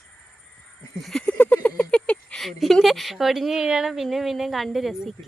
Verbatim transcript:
പിന്നെ ഒടിഞ്ഞു വീഴാണ് പിന്നെ പിന്നെ കണ്ട് രസിക്കും.